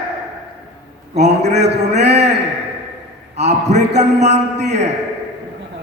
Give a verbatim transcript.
कांग्रेस उन्हें अफ्रीकन मानती है।